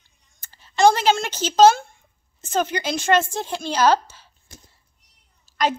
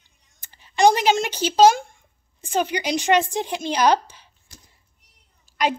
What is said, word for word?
I don't think I'm going to keep them. So if you're interested, hit me up. I